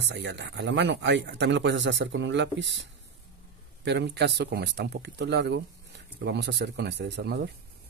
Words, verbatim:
ahí a la, a la mano. Hay, también lo puedes hacer con un lápiz, pero en mi caso, como está un poquito largo, lo vamos a hacer con este desarmador.